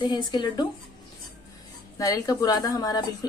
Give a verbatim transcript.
हैं इसके लड्डू। नारियल का बुरादा हमारा बिल्कुल